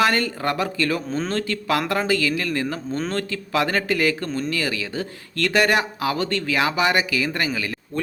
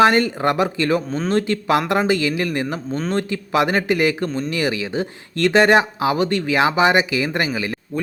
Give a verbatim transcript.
ജപ്പാനിൽ rubber kilo മുന്നൂറ്റി പന്ത്രണ്ട് എന്നിൽ നിന്നും മുന്നൂറ്റി പതിനെട്ടിലേക്ക് മുന്നേറിയത് ഇതര അവധി വ്യാപാര കേന്ദ്രങ്ങളിൽ